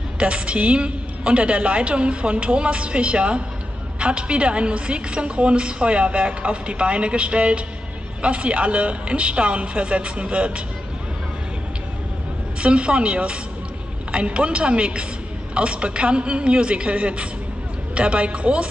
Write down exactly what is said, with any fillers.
Das Team unter der Leitung von Thomas Fischer hat wieder ein musiksynchrones Feuerwerk auf die Beine gestellt, was Sie alle in Staunen versetzen wird. Symphonius, ein bunter Mix aus bekannten Musical-Hits, der bei groß